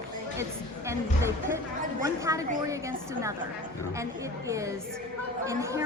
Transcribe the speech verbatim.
It's and they pit one category against another, and it is inherent.